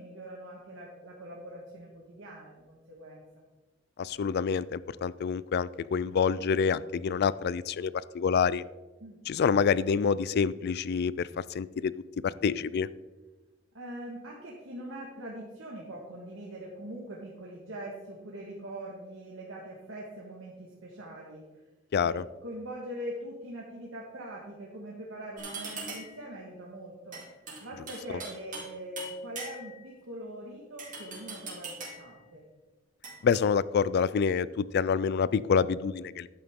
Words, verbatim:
migliorano anche la, la collaborazione quotidiana di conseguenza. Assolutamente, è importante comunque anche coinvolgere anche chi non ha tradizioni particolari. Ci sono magari dei modi semplici per far sentire tutti partecipi? Ehm, anche chi non ha tradizioni può condividere comunque piccoli gesti oppure ricordi legati a feste e momenti speciali. Chiaro? E coinvolgere tutti in attività pratiche come preparare una festa insieme aiuta molto. Basta Giusto. chiedere qual è un piccolo rito che ognuno trova importante. Beh, sono d'accordo, alla fine tutti hanno almeno una piccola abitudine che li